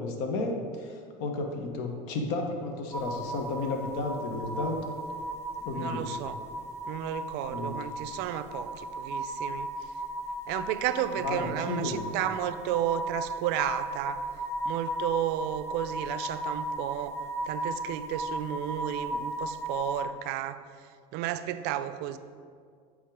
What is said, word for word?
Sta bene? Ho capito. Città di quanto sarà? sessantamila abitanti, verità? O di Non lo più? so, non me lo ricordo Mm. quanti sono, ma pochi, pochissimi. È un peccato perché è Ah, un- è una cinque. città molto trascurata, molto così, lasciata un po', tante scritte sui muri, un po' sporca. Non me l'aspettavo così.